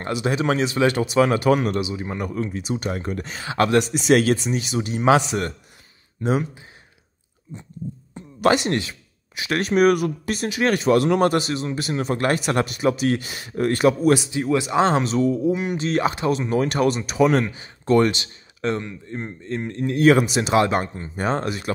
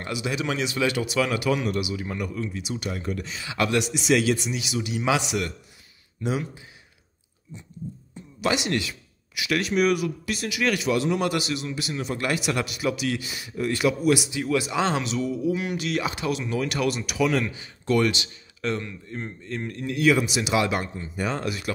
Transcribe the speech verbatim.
Also da hätte man jetzt vielleicht auch zweihundert Tonnen oder so, die man noch irgendwie zuteilen könnte. Aber das ist ja jetzt nicht so die Masse, ne? Weiß ich nicht. Stelle ich mir so ein bisschen schwierig vor. Also nur mal, dass ihr so ein bisschen eine Vergleichszahl habt. Ich glaube, die, ich glaube, die U S A haben so um die achttausend, neuntausend Tonnen Gold ähm, im, im, in ihren Zentralbanken. Ja, also ich glaube,